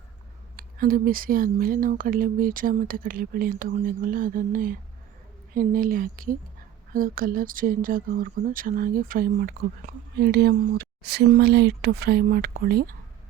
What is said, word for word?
ಅದು ಬಿಸಿ ಆದಮೇಲೆ ನಾವು ಕಡಲೆ ಬೀಜ ಮತ್ತು ಕಡಲೆಬೇಳೆ ಏನು ತೊಗೊಂಡಿದ್ವಲ್ಲ ಅದನ್ನು ಎಣ್ಣೆಲಿ ಹಾಕಿ ಅದು ಕಲರ್ ಚೇಂಜ್ ಆಗೋವರೆಗೂ ಚೆನ್ನಾಗಿ ಫ್ರೈ ಮಾಡ್ಕೋಬೇಕು. ಮೀಡಿಯಮ್ ಸಿಮ್ಮಲ್ಲೇ ಇಟ್ಟು ಫ್ರೈ ಮಾಡ್ಕೊಳ್ಳಿ.